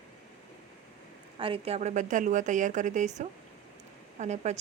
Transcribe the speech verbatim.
આ રીતે આપણે બધા લુવા તૈયાર કરી દઈશું અને પછી